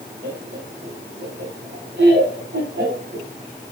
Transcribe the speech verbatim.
(no speech)